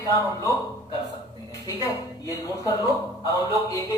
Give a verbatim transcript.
काम हम लोग कर सकते हैं। ठीक है, ये नोट कर लो। अब हम लोग एक एक